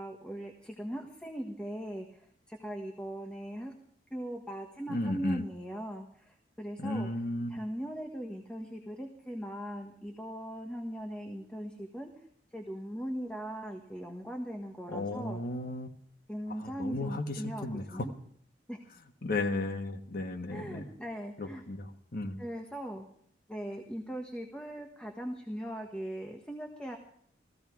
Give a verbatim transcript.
아 원래 지금 학생인데 제가 이번에 학교 마지막 음음. 학년이에요. 그래서 음. 작년에도 인턴십을 했지만 이번 학년에 인턴십은 제 논문이랑 이제 연관되는 거라서 어. 아 굉장히 너무 좀 하기 싫겠네요. 중요하거든요. 네. 네. 네네네. 네. 그렇군요. 음. 그래서 네 인턴십을 가장 중요하게 생각해야